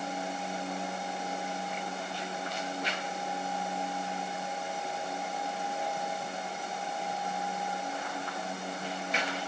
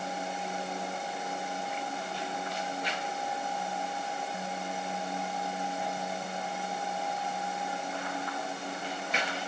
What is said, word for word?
(no speech)